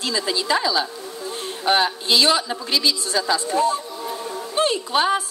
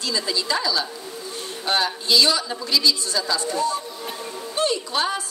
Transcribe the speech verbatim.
Дина-то не таяла, ее на погребицу затаскивали. Ну и квас,